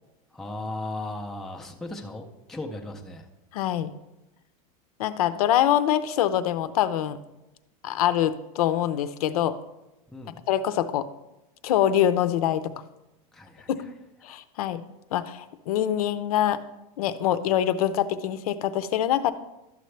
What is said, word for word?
ああ、それ確かにお興味ありますね。はい。なんかドラえもんのエピソードでも多分あると思うんですけど、うん。なんかそれこそこう、恐竜の時代とか。はいはいはい。はい。まあ、人間がね、もういろいろ文化的に生活してる中